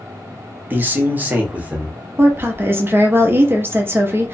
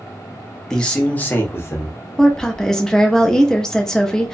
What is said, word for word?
He soon sank with them. "Poor papa isn't very well either," said Sophie.